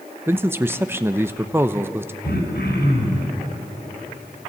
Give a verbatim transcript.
Vincent's reception of these proposals was